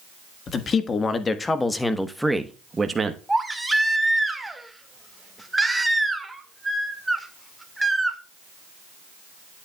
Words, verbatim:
But the people wanted their troubles handled free, which meant